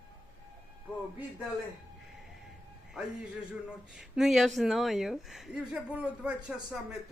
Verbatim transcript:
Пообідали, а їй же ж уночі. Ну я ж знаю. І вже було два часа, ми